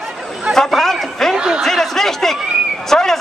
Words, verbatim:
Verbrannt finden Sie das richtig? Soll das